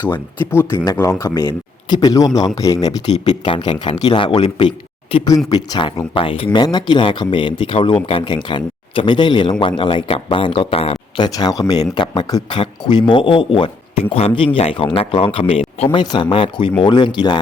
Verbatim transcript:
ส่วนที่พูดถึงนักร้องเขมรที่ไปร่วมร้องเพลงในพิธีปิดการแข่งขันกีฬาโอลิมปิกที่เพิ่งปิดฉากลงไปถึงแม้นักกีฬาเขมรที่เข้าร่วมการแข่งขันจะไม่ได้เหรียญรางวัลอะไรกลับบ้านก็ตามแต่ชาวเขมรกลับมาคึกคักคุยโม้โอ้อวดถึงความยิ่งใหญ่ของนักร้องเขมรเพราะไม่สามารถคุยโม้เรื่องกีฬา